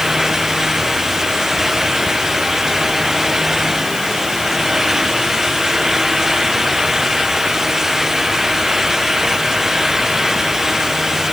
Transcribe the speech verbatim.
(no speech)